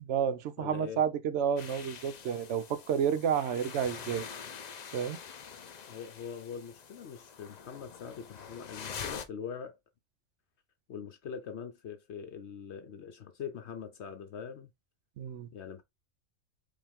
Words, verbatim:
اه نشوف ولا محمد ايه؟ سعد كده، اه ان هو بالظبط يعني لو فكر يرجع هيرجع ازاي. فاهم. هو هو هو المشكلة مش في محمد سعد كمحمد، المشكلة في الورق، والمشكلة كمان في في ال- ال- شخصية محمد سعد، فاهم؟ مم. يعني